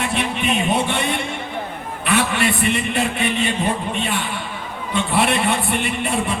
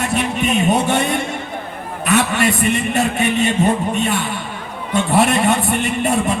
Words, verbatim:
जितनी हो गई, आपने सिलेंडर के लिए वोट दिया तो घरे घर सिलेंडर